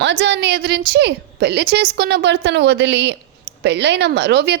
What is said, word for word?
సమాజాన్ని ఎదిరించి పెళ్లి చేసుకున్న భర్తను వదిలి పెళ్ళైన మరో వ్యక్తి